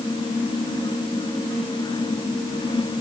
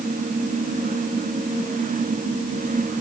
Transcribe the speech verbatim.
(no speech)